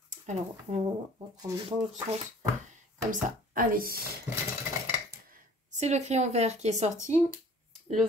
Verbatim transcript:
Alors, on va prendre dans l'autre sens, comme ça. Allez, c'est le crayon vert qui est sorti. Le